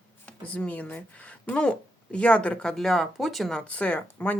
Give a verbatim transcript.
зміни. Ну, ядерка для Путіна – це